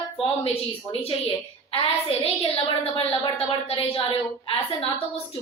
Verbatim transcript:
Form में चीज होनी चाहिए। ऐसे नहीं कि लबड़ तबड़ लबड़ तबड़ करे जा रहे हो, ऐसे ना तो वो